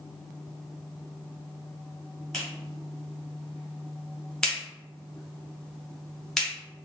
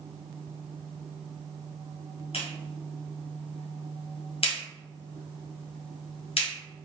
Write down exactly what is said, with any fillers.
(no speech)